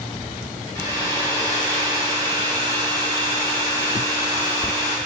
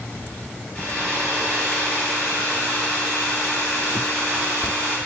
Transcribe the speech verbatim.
(no speech)